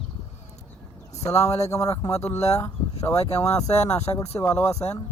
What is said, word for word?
আসসালামু আলাইকুম রহমতুল্লাহ। সবাই কেমন আছেন? আশা করছি ভালো আছেন।